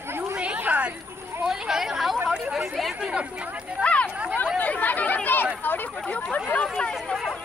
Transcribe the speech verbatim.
You make her. How, how do you put it? How do you put it? You put it.